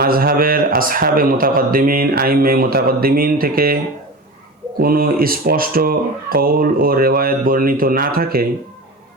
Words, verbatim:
মাযহাবের আসহাবে মুতাকদ্দিমিন আইম্মে মুতাকদ্দিমিন থেকে কোনো স্পষ্ট কৌল ও রেওয়ায়েত বর্ণিত না থাকে